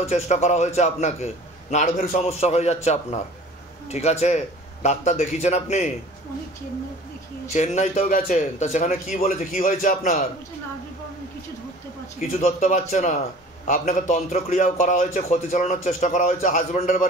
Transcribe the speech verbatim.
চেষ্টা করা হয়েছে আপনাকে, নার্ভের সমস্যা হয়ে যাচ্ছে আপনার, ঠিক আছে? ডাক্তার দেখিয়েছেন আপনি? চেন্নাইতেও গেছেন, তা সেখানে কি বলেছে, কি হয়েছে আপনার? কিছু ধরতে পারছে না। আপনাকে তন্ত্রক্রিয়াও করা হয়েছে, ক্ষতি চালানোর চেষ্টা করা হয়েছে, হাজবেন্ডের বাড়ি